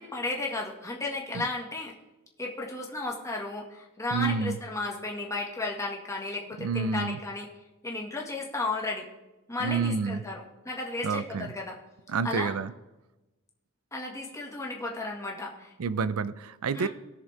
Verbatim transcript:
పడేదే కాదు. అంటే లైక్ ఎలా అంటే ఎప్పుడు చూసినా వస్తారు. రా అని హ్మ్. పిలుస్తారు మా హస్బెండ్‌ని బయటికి వెళ్ళటానికి కానీ, లేకపోతే హ్మ్. తినటానికి కానీ. నేను ఇంట్లో చేస్తా ఆల్రెడీ. మళ్ళీ హ్మ్. తీసుకెళ్తారు. నాకది వేస్ట్ ఓకే. అయిపోతది కదా! అంతే అలా, గదా! అలా తీసుకెళ్తూ ఉండిపోతారనమాట. ఇబ్బంది పడదు. అయితే హ్మ్.